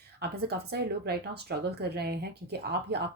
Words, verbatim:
आप में से काफ़ी सारे लोग राइट नाउ स्ट्रगल कर रहे हैं क्योंकि आप या आप